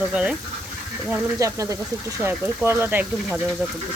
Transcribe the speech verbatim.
করে ভাবলাম যে আপনাদের কাছে একটু শেয়ার করি। করলাটা একদম ভাজা ভাজা করতেছি।